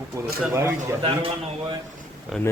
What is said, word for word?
અને